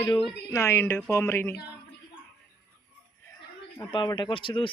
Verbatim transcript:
ഒരു നായുണ്ട് പോമറീനി. അപ്പോൾ അവിടെ കുറച്ച് ദിവസം